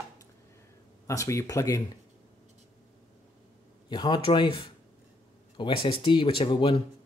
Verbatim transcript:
That's where you plug in your hard drive or S S D, whichever one